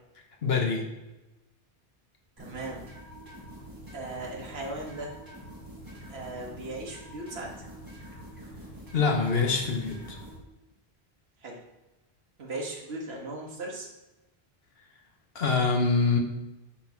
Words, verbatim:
بري. تمام. آه الحيوان ده آه بيعيش في بيوت ساعات؟ لا، ما بيعيش في البيوت. حلو. ما بيعيش في بيوت لأن هو مفترس؟ أم